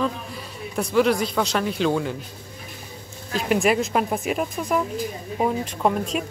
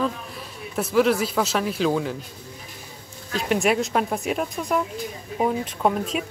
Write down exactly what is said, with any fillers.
Das würde sich wahrscheinlich lohnen. Ich bin sehr gespannt, was ihr dazu sagt und kommentiert